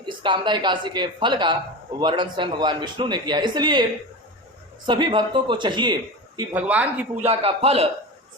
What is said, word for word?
इस कामदा एकादशी के फल का वर्णन स्वयं भगवान विष्णु ने किया। इसलिए सभी भक्तों को चाहिए कि भगवान की पूजा का फल